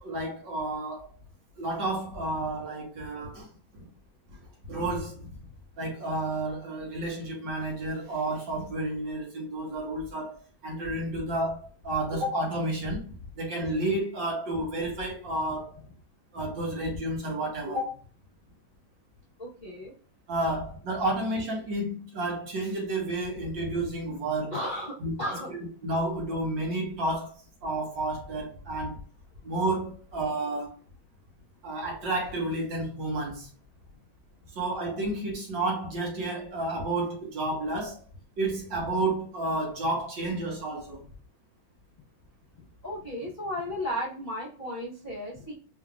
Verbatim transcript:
like uh, lot of uh, like uh, roles like uh, uh, relationship manager or software engineers in those are roles are entered into the uh, this automation. They can lead uh, to verify uh, uh, those resumes or whatever. Okay. Uh, the automation it uh, changed the way introducing work. Users can now do many tasks uh, faster and more uh, uh, attractively than humans. So I think it's not just a, uh, about jobless; it's about uh, job changes also. Okay, so I will add my points here. See,